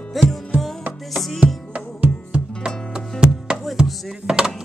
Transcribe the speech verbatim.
pero no te sigo. Puedo ser feliz.